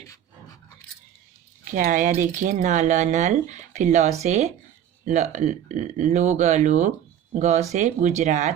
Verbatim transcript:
क्या आया देखिए, न ल नल, फिर लौ से ल, लोग लोग, गौ से गुजरात,